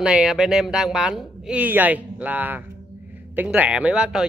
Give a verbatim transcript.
Này bên em đang bán y giày là tính rẻ mấy bác thôi,